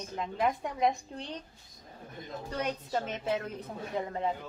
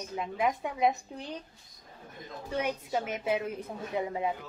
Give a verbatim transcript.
Lang. Last time, last week, two nights kami, pero yung isang hotel malapit